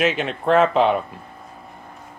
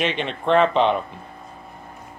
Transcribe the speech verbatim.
shaking the crap out of them.